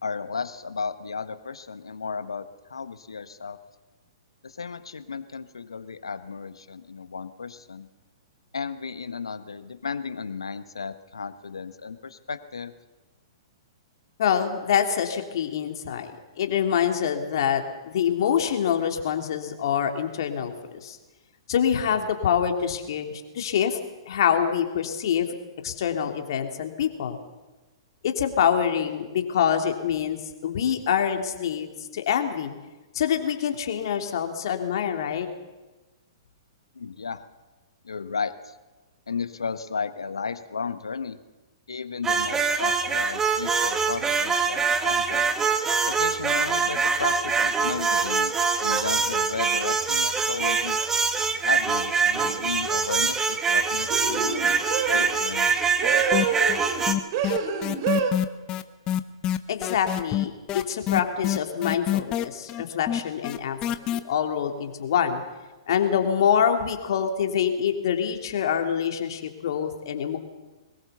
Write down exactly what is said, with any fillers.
are less about the other person and more about how we see ourselves. The same achievement can trigger the admiration in one person, envy in another, depending on mindset, confidence, and perspective. Well, that's such a key insight. It reminds us that the emotional responses are internal first. So we have the power to, shi- to shift how we perceive external events and people. It's empowering because it means we aren't slaves to envy, so that we can train ourselves to admire, right? Yeah, you're right. And it feels like a lifelong journey. Even the most confident people struggle with self-esteem. Occasionally, we start noticing we don't regret directing towards others maybe awareness is what makes change worth making. Exactly. It's a practice of mindfulness, reflection, and empathy, all rolled into one. And the more we cultivate it, the richer our relationship growth and emo-